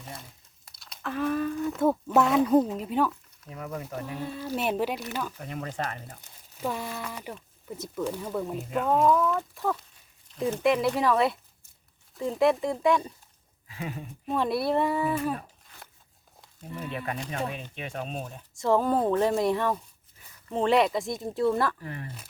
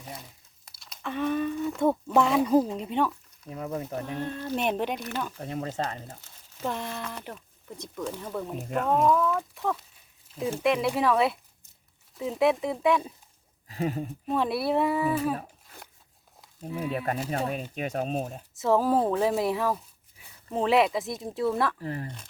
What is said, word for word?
อ่าถูกบานหุ่งอยู่พี่น้องนี่มาเบิ่งตอนยังแม่นเบิ่ได้พี่น้องตอนยังบริษัทพี่น้องปลาดอกเพิ่นสิเปิดให้เฮาเบิ่งมันปอดโธ่ตื่นเต้นเด้พี่น้องเอ้ยตื่นเต้นตื่นเต้นม่วนดีว่านี่มือเดียวกันนะพี่น้องเอ้ยเจอสองหมู่เด้อสองหมู่เลยมื้อนี้เฮาหมู่แรกก็สิจุ่มๆเนาะอืม